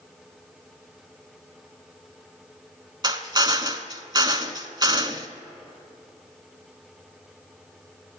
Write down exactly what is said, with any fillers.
(no speech)